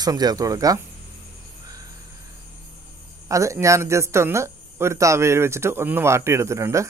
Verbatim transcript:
ചേർത്ത് കൊടുക്കാം. അത് ഞാൻ ജസ്റ്റ് ഒന്ന് ഒരു തവയിൽ വെച്ചിട്ട് ഒന്ന് വാട്ടിയെടുത്തിട്ടുണ്ട്.